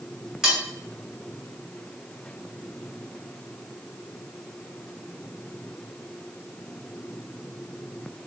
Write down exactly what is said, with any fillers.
(no speech)